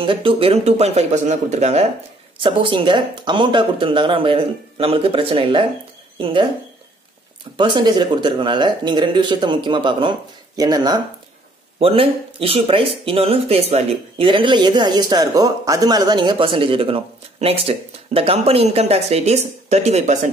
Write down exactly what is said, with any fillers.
இங்க two வெறும் two point five percent தான் கொடுத்திருக்காங்க. சப்போஸ் இங்க அமௌண்டா கொடுத்திருந்தாங்கன்னா நம்ம நமக்கு பிரச்சனை இல்ல. இங்க பெர்சன்டேஜ்ல கொடுத்திருக்கனால நீங்க ரெண்டு விஷயத்தை முக்கியமா பார்க்கணும். என்னன்னா ஒன்னு இஷ்யூ பிரைஸ், இன்னொன்னு ஃபேஸ் வேல்யூ. இது ரெண்டுல எது ஹையஸ்டா இருக்கோ அது மேல தான் நீங்க பெர்சன்டேஜ் எடுக்கணும். Next the company income tax rate is thirty-five percent.